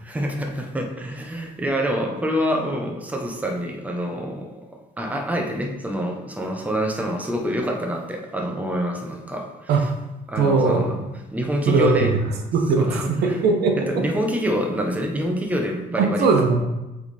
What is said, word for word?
いや、でも、これは、うん、サトシさんに、あの、あ、ああえてね、その、その相談したのはすごく良かったなって、あの、思います。なんか、あ、あの、その、日本企業で、そうですね。えっと、日本企業なんですよね。日本企業でバリバリ。そうですね。